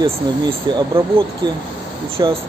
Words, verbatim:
Соответственно, в месте обработки участка